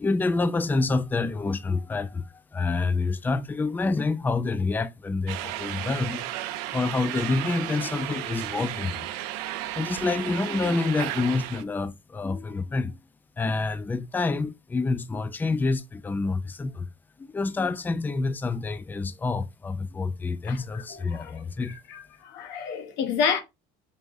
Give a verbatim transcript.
you develop a sense of their emotional pattern, and you start recognizing how they react when they are overwhelmed or how they behave when something is bothering them. It is like, you know, learning their emotional uh, f- uh, fingerprint. And with time, even small changes become noticeable. You start sensing that something is off uh, before they themselves realize it. Exactly.